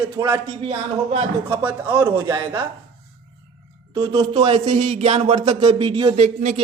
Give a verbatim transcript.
थोड़ा TV on होगा तो खपत और हो जाएगा। तो दोस्तों ऐसे ही ज्ञानवर्धक वीडियो देखने के